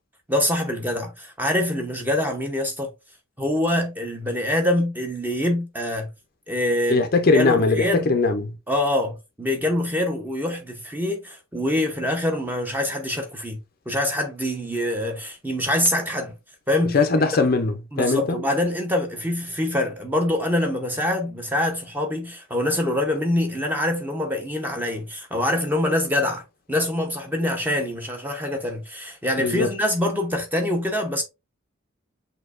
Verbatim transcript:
ده صاحب الجدع. عارف اللي مش جدع مين يا اسطى؟ هو البني ادم اللي يبقى آه، بيحتكر جاله النعمه، اللي بيحتكر الخير. النعمه. اه اه بيجاله الخير ويحدث فيه، وفي الاخر ما مش عايز حد يشاركه فيه، مش عايز حد ي... ي- مش عايز يساعد حد. فاهم؟ مش عايز حد احسن منه، فاهم انت؟ بالظبط. وبعدين انت في في فرق برضو. انا لما بساعد بساعد صحابي او الناس اللي قريبه مني، اللي انا عارف ان هم باقيين عليا، او عارف ان هم ناس جدعه، ناس هم مصاحبيني عشاني مش عشان حاجه تانية. يعني في بالظبط. ناس برضو بتختني وكده، بس